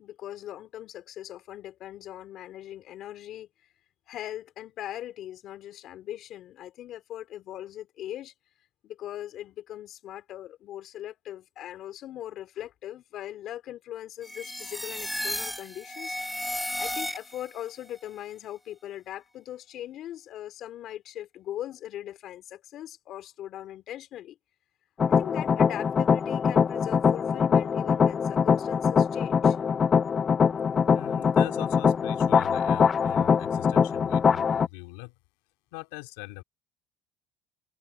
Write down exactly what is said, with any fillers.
because long term success often depends on managing energy, health, and priorities, not just ambition. I think effort evolves with age because it becomes smarter, more selective, and also more reflective. While luck influences this physical and external conditions, I think effort also determines how people adapt to those changes. Uh, some might shift goals, redefine success, or slow down intentionally. I think that adaptability can preserve fulfillment even when circumstances change. Mm, there's also a spiritual and, uh, and existential way to view luck, not as random